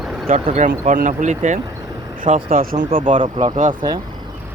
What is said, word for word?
চট্টগ্রাম কর্ণফুলীতে সস্তা অসংখ্য বড় প্লটও আছে।